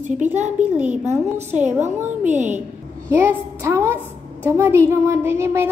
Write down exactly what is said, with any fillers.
Si bilang Billy, bangun say, bangun me. Yes, Thomas. Thomas di rumah ini main